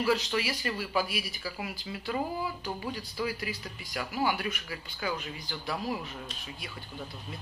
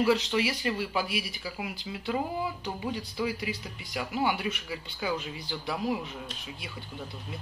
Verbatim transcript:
Он говорит, что если вы подъедете к какому-нибудь метро, то будет стоить триста пятьдесят. Ну, Андрюша говорит, пускай уже везет домой, уже что ехать куда-то в метро.